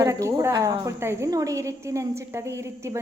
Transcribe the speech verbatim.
ಹಾಕೊಳ್ತಾ ಇದ್ದೀನಿ ನೋಡಿ. ಈ ರೀತಿ ನೆನೆಸಿಟ್ಟಾಗ ಈ ರೀತಿ